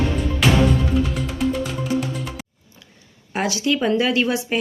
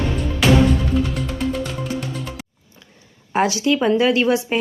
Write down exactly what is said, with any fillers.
આજથી પંદર દિવસ પહેલા